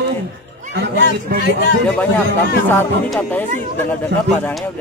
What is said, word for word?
Ya banyak, tapi saat ini katanya sih dengar-dengar barangnya udah